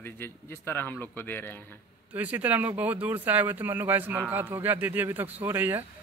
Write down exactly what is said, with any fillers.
दीजिए जिस तरह हम लोग को दे रहे हैं। तो इसी तरह हम लोग बहुत दूर से आए हुए थे, मन्नू भाई से मुलाकात हो गया। दीदी अभी तक सो रही है।